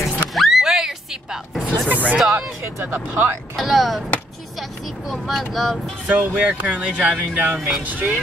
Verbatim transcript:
Wear your seatbelt. Let's stop kids at the park. I love. Too sexy for my love. So we are currently driving down Main Street.